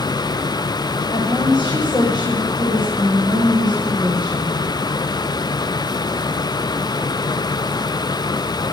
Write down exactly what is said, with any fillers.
And once she said she would put us in a win-lose situation.